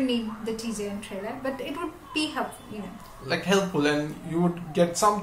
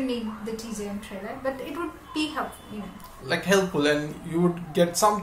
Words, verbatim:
need the teaser and trailer, but it would be helpful, you know. Like helpful, and you would get some